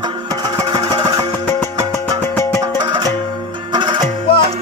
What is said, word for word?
(no speech)